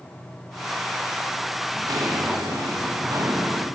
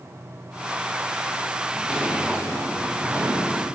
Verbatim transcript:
(no speech)